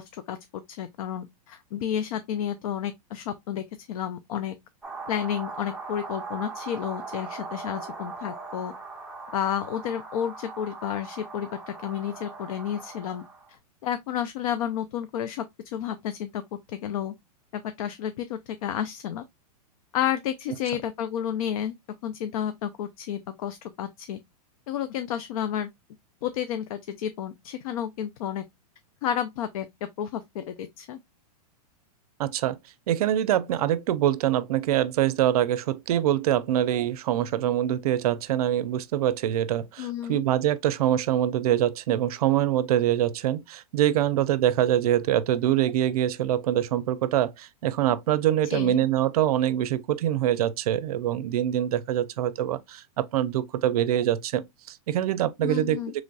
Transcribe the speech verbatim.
কষ্ট কাজ করছে। কারণ বিয়ে-শাদী নিয়ে তো অনেক স্বপ্ন দেখেছিলাম। অনেক প্ল্যানিং, অনেক পরিকল্পনা ছিল যে একসাথে সারা জীবন থাকবো। বা ওদের ওর যে পরিবার, সেই পরিবারটাকে আমি নিজের করে নিয়েছিলাম। তো এখন আসলে আবার নতুন করে সবকিছু ভাবনা চিন্তা করতে গেলেও ব্যাপারটা আসলে ভিতর থেকে আসছে না। আর দেখছি যে আচ্ছা। এই ব্যাপারগুলো নিয়ে যখন চিন্তাভাবনা করছি বা কষ্ট পাচ্ছি, এগুলো কিন্তু আসলে আমার প্রতিদিনকার যে জীবন, সেখানেও কিন্তু অনেক খারাপভাবে একটা প্রভাব ফেলে দিচ্ছে। আচ্ছা, এখানে যদি আপনি আরেকটু বলতেন আপনাকে অ্যাডভাইস দেওয়ার আগে সত্যিই বলতে আপনার এই সমস্যাটার মধ্য দিয়ে যাচ্ছেন আমি বুঝতে পারছি যে এটা হুম, খুবই বাজে একটা সমস্যার মধ্য দিয়ে যাচ্ছেন এবং সময়ের মধ্যে দিয়ে যাচ্ছেন। যেই কারণটাতে দেখা যায় যেহেতু এত দূর এগিয়ে গিয়েছিল আপনাদের সম্পর্কটা, এখন আপনার জন্য জি, এটা মেনে নেওয়াটাও অনেক বেশি কঠিন হয়ে যাচ্ছে এবং দিন, দিন দেখা যাচ্ছে হয়তোবা আপনার দুঃখটা বেড়েই যাচ্ছে। এখানে যদি আপনাকে হুম, যদি একটু হুম, যে